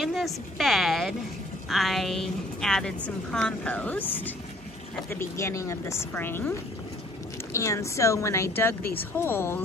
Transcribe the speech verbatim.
In this bed, I added some compost at the beginning of the spring. And so when I dug these holes,